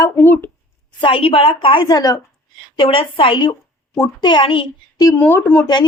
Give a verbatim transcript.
उठ. सायली बाळा काय झालं? तेवढ्यात सायली उठते आणि ती मोठमोठ्याने